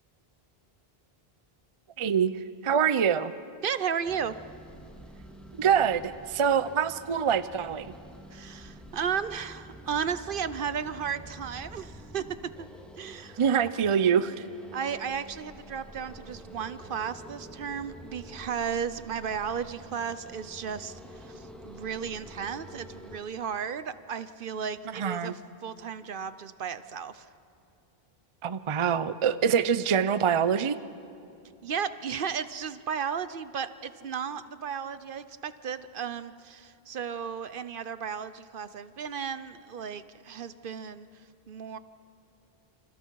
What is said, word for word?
Hey, how are you? Good. How are you? Good. So, how's school life going? Um, honestly, I'm having a hard time. Yeah, I feel you. I, I actually had to drop down to just one class this term because my biology class is just really intense. It's really hard. I feel like it is a Uh-huh. full-time job just by itself. Oh, wow. Uh, Is it just general biology? Yep, yeah, it's just biology, but it's not the biology I expected. Um, so any other biology class I've been in, like, has been more